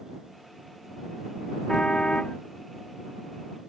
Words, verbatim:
(no speech)